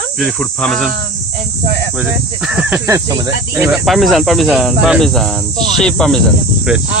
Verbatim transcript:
Beautiful parmesan. Um, and so at Where first it's not too sweet. At the end Parmesan, parmesan, parmesan, parmesan, shaved parmesan. Fresh.